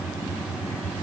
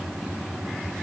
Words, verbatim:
(no speech)